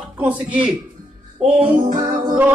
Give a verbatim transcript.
Consegui. Um, dois.